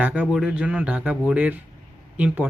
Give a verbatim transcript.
ঢাকা বোর্ডের জন্য ঢাকা বোর্ডের ইম্পর্টেন্ট